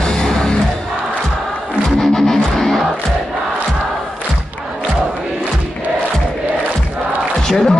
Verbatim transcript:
Siedem.